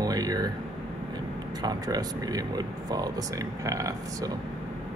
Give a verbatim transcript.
layer in contrast medium would follow the same path. So